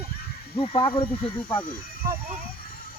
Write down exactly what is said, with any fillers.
দু পা করে দিছে, দু পা করে।